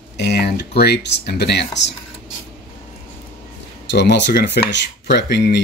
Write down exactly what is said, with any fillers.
and grapes and bananas. So I'm also going to finish prepping the